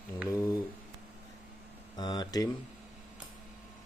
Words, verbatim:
lalu uh, dim